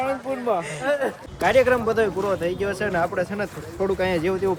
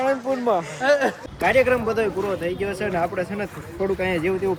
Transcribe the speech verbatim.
કાર્યક્રમ બધો પૂરો થઈ ગયો છે ને આપણે છે ને થોડુંક અહીંયા જેવું તેવું